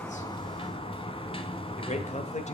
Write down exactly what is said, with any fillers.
The great conflict